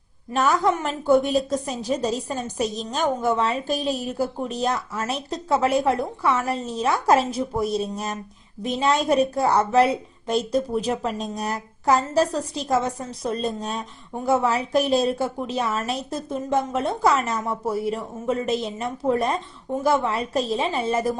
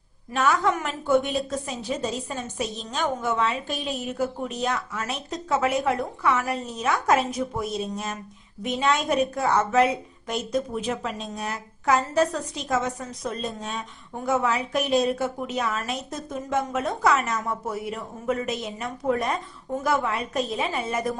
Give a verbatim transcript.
நாகம்மன் கோவிலுக்கு சென்று தரிசனம் செய்யுங்க. உங்க வாழ்க்கையில இருக்கக்கூடிய அனைத்து கவலைகளும் காணல் நீரா கரைஞ்சு போயிருங்க. விநாயகருக்கு அவள் வைத்து பூஜை பண்ணுங்க. கந்த சஷ்டி கவசம் சொல்லுங்க. உங்க வாழ்க்கையில இருக்கக்கூடிய அனைத்து துன்பங்களும் காணாம போயிடும். உங்களுடைய எண்ணம் போல உங்க வாழ்க்கையில நல்லது